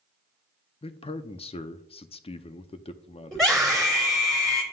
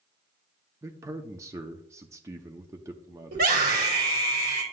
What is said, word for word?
"Beg pardon, sir," said Stephen with a diplomatic bow.